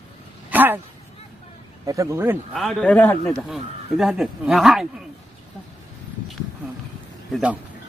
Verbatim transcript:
এটা ঘুরেন এটা হাত নেই এটা হাত নেই হ্যাঁ এটা দাও